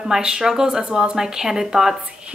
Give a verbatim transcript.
my struggles as well as my candid thoughts